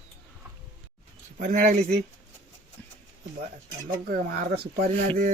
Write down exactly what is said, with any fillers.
सुपारी नाही टाकली ती तंबाखू मारता सुपारी नाही